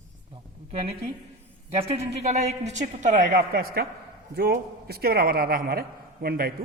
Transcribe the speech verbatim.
तो यानी कि डेफिनेट इंटीग्रल है, एक निश्चित उत्तर आएगा आपका इसका, जो किसके बराबर आ रहा है हमारे वन बाई टू